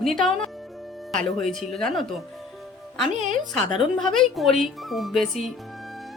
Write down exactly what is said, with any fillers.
ঘুগনিটাও না ভালো হয়েছিল জানো তো। আমি এই সাধারণভাবেই করি, খুব বেশি